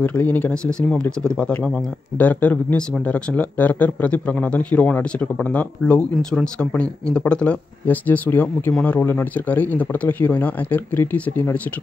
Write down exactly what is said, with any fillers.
இவர்கள் இன்றைக்கான சில சினிமா அப்டேட்ஸை பற்றி பார்த்துடலாம் வாங்க. டேரக்டர் விக்னேஷ் சிவன் டைரக்ஷனில் டேரக்டர் பிரதீப் ரங்கநாதன் ஹீரோவாக நடிச்சிட்டு இருக்க படம் தான் லவ் இன்சூரன்ஸ் கம்பெனி. இந்த படத்தில் எஸ் ஜே சூர்யா முக்கியமான ரோலில் நடிச்சிருக்காரு. இந்த படத்தில் ஹீரோயினா ஆக்டர் கிருத்தி செட்டி நடிச்சிட்டு